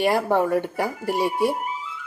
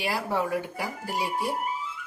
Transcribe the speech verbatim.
Bowl എടുക്കാം. ഇതിലേക്ക്